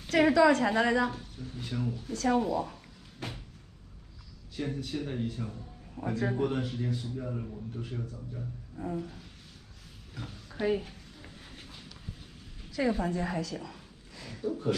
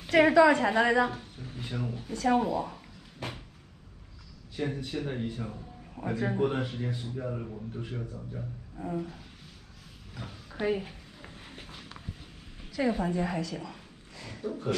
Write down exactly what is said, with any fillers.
这是多少钱的来着？这一千五。一千五。现现在一千五，肯定过段时间暑假了，我们都是要涨价。嗯。可以。这个房间还行。都可以。